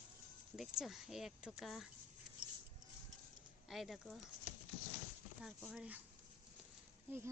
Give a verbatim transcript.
দেখছো এই এক টোকা, এই দেখো, তারপরে